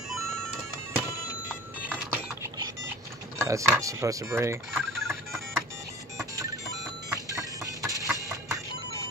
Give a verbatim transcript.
That's not supposed to break.